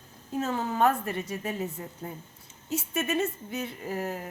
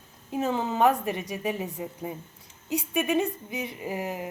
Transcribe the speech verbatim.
inanılmaz derecede lezzetli. İstediğiniz bir e,